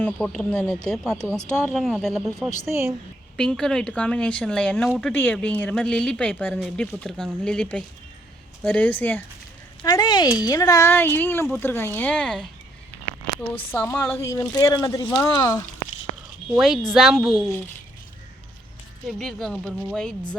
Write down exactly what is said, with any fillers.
ஒன்று போட்டிருந்தேன் நேற்று பார்த்துக்கோங்க. Star Rang available for sale. Pink and white காம்பினேஷனில் என்ன விட்டுட்டு அப்படிங்கிற மாதிரி லில்லி பை பாருங்கள் எப்படி பூத்துருக்காங்க. லில்லி பை வரிசையா அடே என்னடா இவங்களும் பூத்துருக்காங்க. ஓ செம அழகு. இவன் பேர் என்ன தெரியுமா? ஒயிட் ஜாம்பு. எப்படி இருக்காங்க பாருங்கள். ஒயிட்